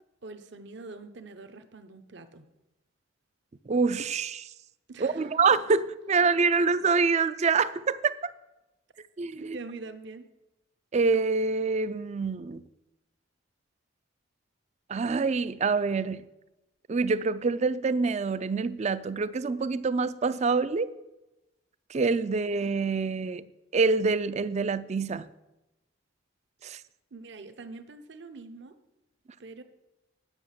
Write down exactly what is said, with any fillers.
¿O el sonido de un tenedor raspando un plato? Ush. Uy, no, me dolieron los oídos ya. Y a mí también. Eh, ay, a ver. Uy, yo creo que el del tenedor en el plato, creo que es un poquito más pasable que el de el del el de la tiza. Mira, yo también pensé lo mismo, pero